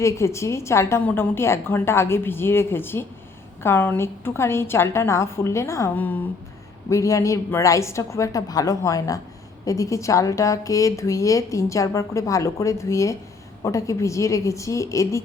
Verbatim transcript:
রেখেছি। চালটা মোটামুটি এক ঘন্টা আগে ভিজিয়ে রেখেছি, কারণ একটুখানি চালটা না ফুললে না বিরিয়ানির রাইসটা খুব একটা ভালো হয় না। এদিকে চালটাকে ধুয়ে তিন চারবার করে ভালো করে ধুয়ে ওটাকে ভিজিয়ে রেখেছি। এদিকে